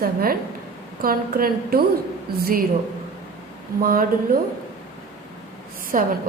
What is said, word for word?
seven concurrent to zero modulo seven.